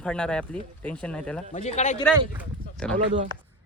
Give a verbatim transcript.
फाडणार आहे आपली, टेन्शन नाही त्याला. म्हणजे काढायची रे.